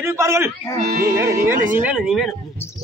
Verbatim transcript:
பாருங்கள். நீ வேணும் நீ வேணும் நீ வேணும் நீ வேணும்